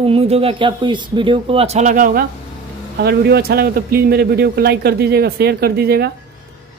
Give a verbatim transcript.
उम्मीद होगा कि आपको इस वीडियो को अच्छा लगा होगा। अगर वीडियो अच्छा लगा तो प्लीज़ मेरे वीडियो को लाइक कर दीजिएगा, शेयर कर दीजिएगा